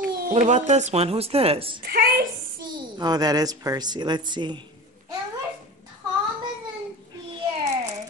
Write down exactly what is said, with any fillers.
What about this one? Who's this? Percy. Oh, that is Percy. Let's see. And there's Thomas in here.